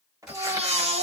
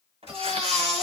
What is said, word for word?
(no speech)